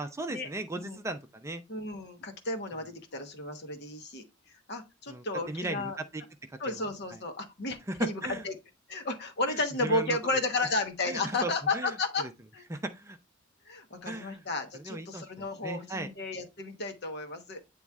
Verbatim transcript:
あ、そうですでね、後日うん。談とかね。うん、書きたいものが出てうん。きたらそれはそれでいいし、あ、ちょうん、こうやってっと未来に向気がかっていくって書そうけば、はい。そうそうそう、あ、未来に向かっていく。お俺たちの自冒険はこれ分のことだからだみたいな。そうそう、そうですね。分かりました。じゃ、それでもいいかもしちょっとそれのれないですね、方針はい。でやってみたいと思います。